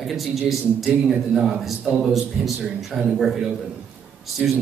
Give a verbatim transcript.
I can see Jason digging at the knob, his elbows pincering, trying to work it open. Susan